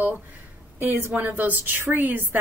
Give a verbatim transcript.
is one of those trees that